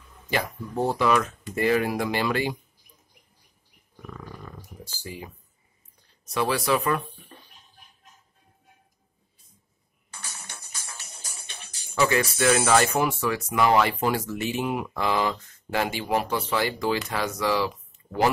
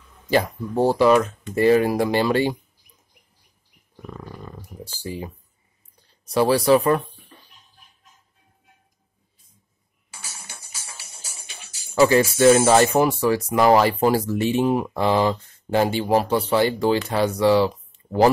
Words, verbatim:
yeah, both are there in the memory. Uh, let's see. Subway Surfer. Okay, it's there in the iPhone, so it's now iPhone is leading uh, than the OnePlus five, though it has uh, one